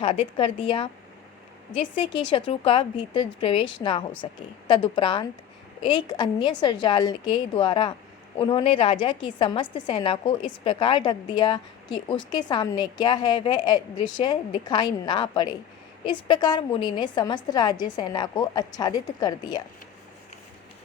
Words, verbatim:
आच्छादित कर दिया जिससे कि शत्रु का भीतर प्रवेश ना हो सके। तदुपरांत एक अन्य सरजाल के द्वारा उन्होंने राजा की समस्त सेना को इस प्रकार ढक दिया कि उसके सामने क्या है वह दृश्य दिखाई ना पड़े। इस प्रकार मुनि ने समस्त राज्य सेना को आच्छादित कर दिया।